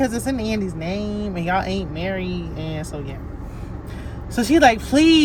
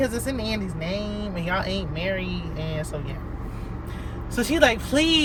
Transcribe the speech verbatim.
because it's in Andy's name and y'all ain't married, and so yeah. So she like, please.